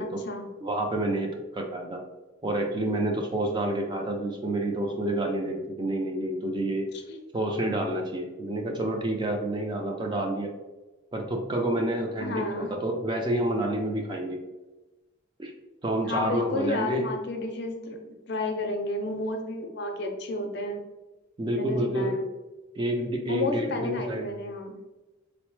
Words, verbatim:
तो अच्छा। वहां पे मैंने ये तुक्का खाया था। और एक्चुअली मैंने तो सॉस डाल के खाया था, तो इसमें मेरी दोस्त मुझे गालियां दे रही थी कि नहीं नहीं नहीं, तुझे ये सॉस नहीं डालना चाहिए। मैंने कहा चलो ठीक है, अब नहीं डालना तो डाल दिया। पर तुक्का को मैंने ऑथेंटिक खाया था, हाँ तो वैसे ही हम मनाली में भी खाएंगे। तो हम हाँ चार लोग हो बिल्कुल यार, जाएंगे। वहाँ की डिशेस ट्राई करेंगे। मोमोज भी वहाँ के अच्छे होते हैं, बिल्कुल मैंने सुना बिल्कुल। है। एक एक मोमोज भी डेट को पहले खाए थे डिसाइड। मैंने, हाँ।